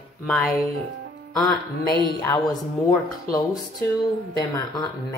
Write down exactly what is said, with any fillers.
my Aunt May I was more close to than my Aunt May.